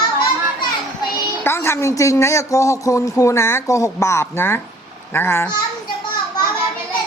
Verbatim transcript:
ต้องทำจริงๆนะอย่าโกหกคุณครูนะโกหกบาปนะนะคะ